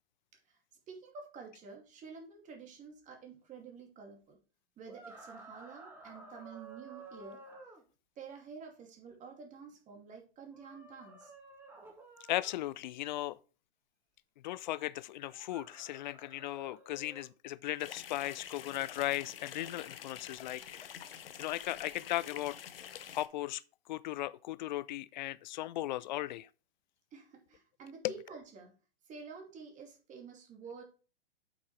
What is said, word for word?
Speaking of culture, Sri Lankan traditions are incredibly colorful. Whether it's in Halam and Tamil New Year, Perahera festival, or the dance form like Kandyan dance. Absolutely. You know, don't forget the f- you know food. Sri Lankan you know cuisine is, is a blend of spice, coconut, rice, and regional influences. Like you know, I can I can talk about hoppers, kutu, ro- kutu roti, and sombolas all day. And the tea culture. Ceylon tea is famous world